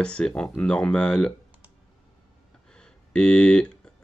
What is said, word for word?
C'est en normal. Et